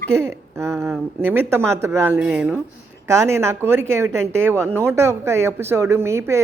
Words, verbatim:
Okay, నిమిత్త మాత్రురాలిని నేను. కానీ నా కోరిక ఏమిటంటే నూట ఒక్క ఎపిసోడు మీ పేరు